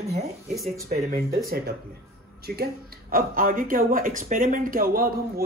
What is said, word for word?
है इस experimental setup में। ठीक है, अब आगे क्या हुआ, एक्सपेरिमेंट क्या हुआ, अब हम वो